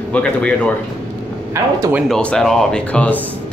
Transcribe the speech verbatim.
Look at the rear door. I don't like the windows at all because